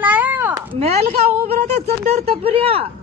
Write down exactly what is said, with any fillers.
ಮೇಲ್ಗ ಹೋಗ್ಬರತ್ತೆ ಸಂದರ್ ತಪ್ಪರಿಯ